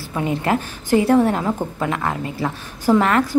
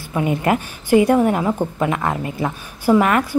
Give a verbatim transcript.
Use பண்ணியிருக்கேன். So இதை வந்து நம்ம குக் பண்ண ஆரம்பிக்கலாம். So maximum